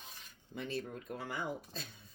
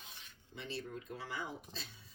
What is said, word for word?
my neighbor would go, I'm out.